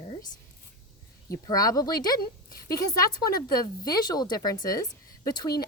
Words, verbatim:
You probably didn't, because that's one of the visual differences between